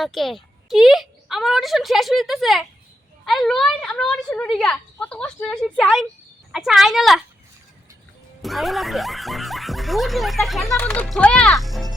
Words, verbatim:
ওকে কি আমার অডিশন শেষ হয়ে যেতেছে এই লইন আমরা অডিশন করি গা কত কষ্ট করে শিখছি আইন আচ্ছা আইনালা আইনালা কে ও যে একটা খেলনা বন্ধু থয়া